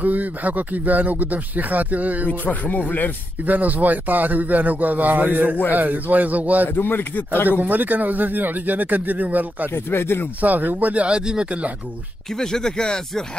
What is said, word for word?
بحال هكا كيبانوا قدام الشيخات يتفخموا في العرس، يبانوا زويطات ويبانوا كاع زويزوات زويزوات. هادو هما اللي كنتي هادوك هما اللي كانوا عزازين عليا، انا كندير لهم هاد القضيه كتبهدلهم صافي، هما اللي عادي ما كنلحقوش. كيفاش هذاك السي